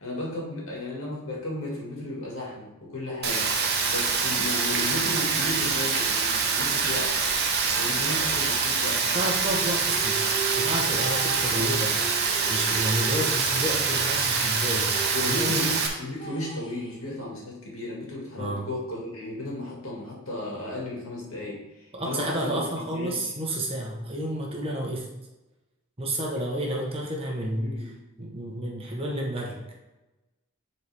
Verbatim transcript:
أنا باركب م يعني أنا لمّا باركبه مترو، المترو بيبقى زحمة وكل حاجة، بس ال المترو الكبير الفاخر مش المترو الصغير، والميكروباص ما بياخدش وقت. تعرف تقف وقت في سمعت الأماكن الطويلة مش يعني الأوتوبيس بيقف ويتحسس إزاي؟ والمترو المترو مش طويل، مش بيقطع مسافات كبيرة، المترو بيتحرك آه. جوّه القاهرة، يعني بين المحطة والمحطة أقل من خمس دقايق، أقصى إنما حاجة القطر هتقفها بالكتير خالص نص ساعة يوم ما تقول أنا وقفت. نص ساعة ده لو إيه لو أنت واخدها من إمم. من حلوان للمرج.